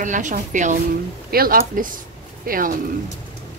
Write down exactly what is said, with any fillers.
Meron lang siyang film. Peel off this film.